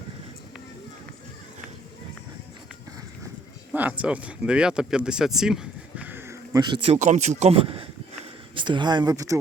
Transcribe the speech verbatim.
А, це от дев'ята п'ятдесят сім. Ми ще цілком-цілком встигаємо випити